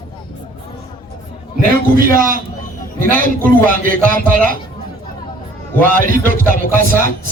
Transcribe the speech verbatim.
Nenkubira ninayo mukulu wange e Kampala wali Dokita Mukasa